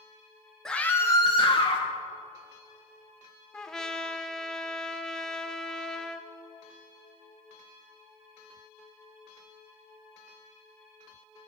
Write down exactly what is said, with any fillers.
(no speech)